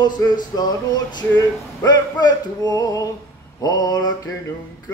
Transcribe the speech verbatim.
esta noche perpetuo para que nunca